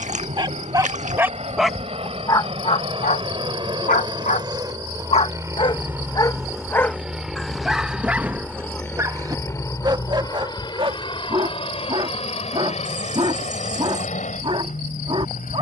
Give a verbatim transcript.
(no speech)